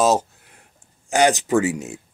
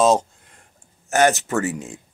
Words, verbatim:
Oh, that's pretty neat.